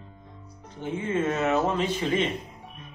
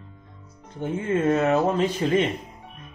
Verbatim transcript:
这个鱼我没去鳞。